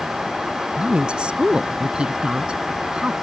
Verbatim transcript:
"Going to school?" repeated Gaunt. "How